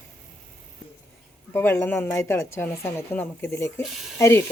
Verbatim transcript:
അപ്പോൾ വെള്ളം നന്നായി തിളച്ച് വന്ന സമയത്ത് നമുക്കിതിലേക്ക് അരി ഇട്ടു